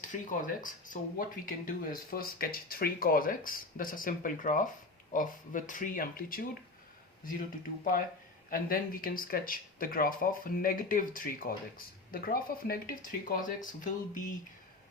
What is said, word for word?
three cos x. So what we can do is first sketch three cos x. That's a simple graph of with three amplitude, zero to two pi, and then we can sketch the graph of negative three cos x. The graph of negative three cos x will be